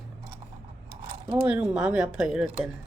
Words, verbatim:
어, 이런 마음이 아파요, 이럴 때는.